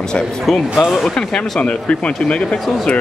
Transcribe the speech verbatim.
concept. Cool. Uh, what kind of camera's on there? three point two megapixels or?